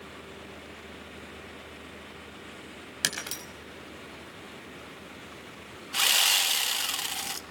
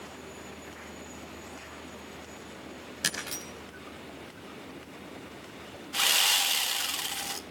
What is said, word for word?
(no speech)